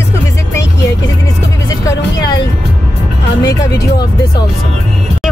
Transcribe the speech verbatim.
इसको विजिट नहीं किया, किसी दिन इसको भी विजिट करूंगी। I will make a video of this also.